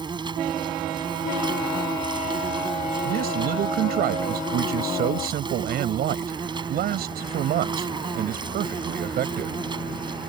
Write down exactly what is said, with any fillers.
This little contrivance, which is so simple and light, lasts for months and is perfectly effective.